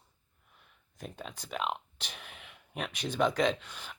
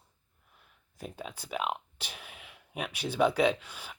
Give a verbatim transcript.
I think that's about, yeah, she's about good.